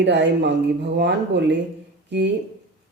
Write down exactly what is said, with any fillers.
राय मांगी। भगवान बोले कि